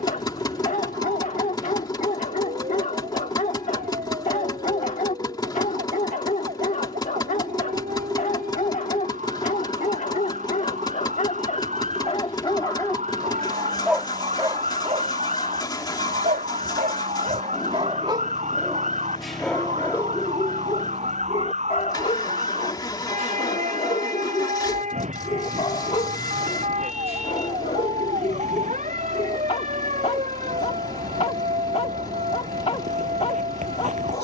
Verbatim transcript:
(no speech)